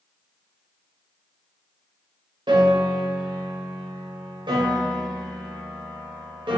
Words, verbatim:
(no speech)